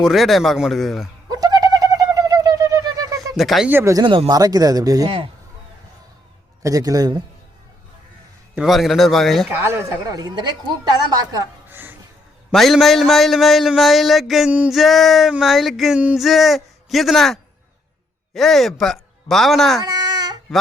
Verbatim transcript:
ஒரே டைம் பார்க்க மாட்டேங்குது. இந்த கையை எப்படி வச்சுன்னா இந்த மறைக்குது அது எப்படி வச்சு கையை கிலோ இப்படி இப்போ பாருங்க ரெண்டு பேரும் பாருங்க கால் வச்சா கூட அப்படி இந்த கூப்பிட்டா தான் பார்க்க மயில் மயில் மயில் மயில் மயில் குஞ்சு மயில் குஞ்சு கீர்த்தனா ஏய் பாவனா